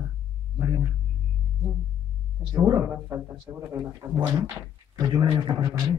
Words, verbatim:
Mariana. No, seguro que no me hace falta, seguro que no me hace falta. Bueno, pues yo me la voy a preparar para él.